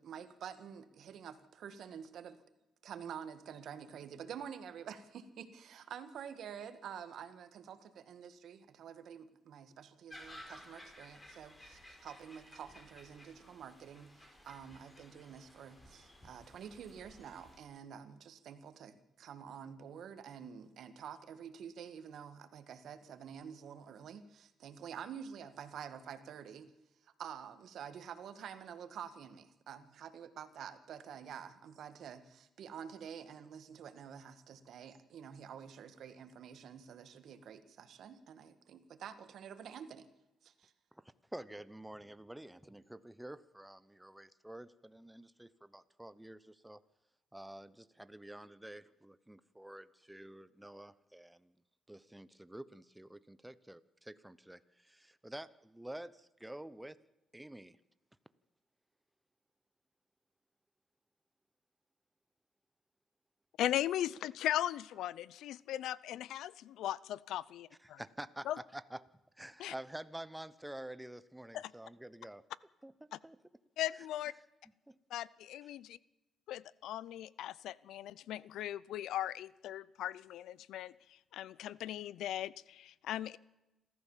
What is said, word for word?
mic button hitting a person instead of coming on is going to drive me crazy. But good morning, everybody. I'm Corey Garrett. Um, I'm a consultant in the industry. I tell everybody my specialty is really customer experience, so helping with call centers and digital marketing. Um, I've been doing this for uh, twenty-two years now, and I'm just thankful to come on board and, and talk every Tuesday, even though, like I said, seven a.m. is a little early. Thankfully, I'm usually up by five or five thirty. Um, so I do have a little time and a little coffee in me. I'm happy about that. But uh, yeah, I'm glad to be on today and listen to what Noah has to say. You know, he always shares great information, so this should be a great session. And I think with that, we'll turn it over to Anthony. Well, good morning, everybody. Anthony Krupa here from Your Way Storage. Been in the industry for about twelve years or so. Uh, just happy to be on today. Looking forward to Noah and listening to the group and see what we can take to take from today. With that, let's go with Amy. And Amy's the challenged one, and she's been up and has lots of coffee in her. I've had my monster already this morning, so I'm good to go. Good morning, everybody. Amy G with Omni Asset Management Group. We are a third-party management um, company that um,